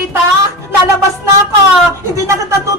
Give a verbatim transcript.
Tita, lalabas na ako. Hindi na kita